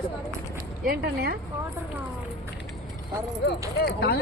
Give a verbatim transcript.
ఏంటన్నయ్య?